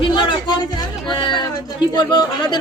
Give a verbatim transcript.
বিভিন্ন রকম কি বলবো আমাদের